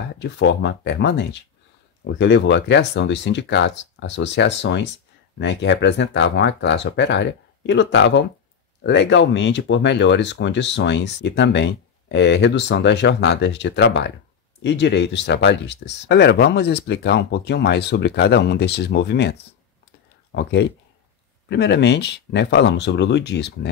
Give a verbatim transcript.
de forma permanente, o que levou à criação dos sindicatos, associações, né, que representavam a classe operária e lutavam legalmente por melhores condições e também é, redução das jornadas de trabalho e direitos trabalhistas. Galera, vamos explicar um pouquinho mais sobre cada um destes movimentos, ok? Primeiramente, né, falamos sobre o ludismo, né?